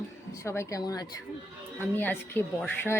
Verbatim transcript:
সবাই কেমন আছো? আমি আজকে বর্ষা